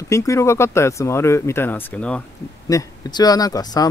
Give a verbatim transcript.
ピンク色がかったやつもあるみたいなんですけどな。ね、うちはなんかさ